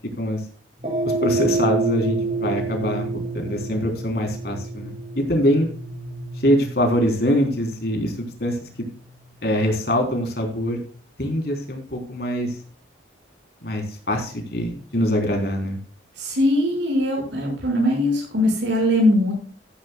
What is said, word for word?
ficam as os processados, a gente vai acabar optando, é sempre a opção mais fácil, né. E também cheia de flavorizantes e e substâncias que, eh, ressaltam o sabor, tende a ser um pouco mais mais fácil de de nos agradar, né. Sim, e eu é, o problema é isso, comecei a ler muito